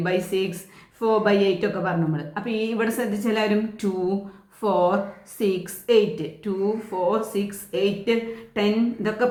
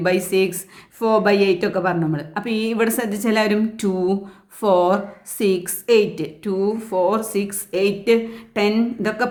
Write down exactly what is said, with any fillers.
By six four by eight ഒക്കെ പറഞ്ഞു നമ്മൾ. അപ്പോൾ ഈ ഇവിടെ ശ്രദ്ധിച്ചെല്ലാവരും to four six eight to four six eight ten ഇതൊക്കെ